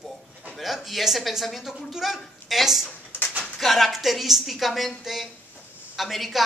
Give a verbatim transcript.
¿verdad? Y ese pensamiento cultural es característicamente americano.